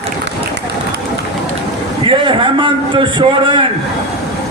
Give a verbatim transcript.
ये हेमंत सोरेन